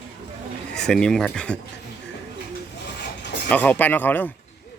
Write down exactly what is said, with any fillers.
สนิมครับเอาเขาปั้นเอาเขาแล้ว